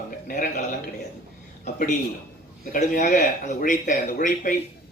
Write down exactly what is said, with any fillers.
நேரங்காலெல்லாம் கிடையாது. அப்படி கடுமையாக அந்த உழைத்த அந்த உழைப்பை